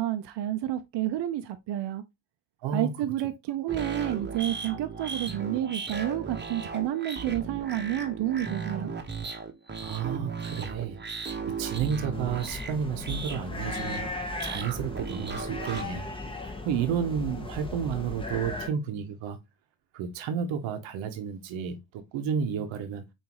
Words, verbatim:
자연스럽게 흐름이 잡혀요. 아 아이스 그렇죠. 브레이킹 후에 "이제 본격적으로 논의해 볼까요?" 같은 전환 멘트를 사용하면 도움이 되고요. 아 그래. 이 진행자가 시간이나 순서를 알려주면 자연스럽게 넘어갈 수 있겠네. 그 이런 활동만으로도 팀 분위기가 그 참여도가 달라지는지 또 꾸준히 이어가려면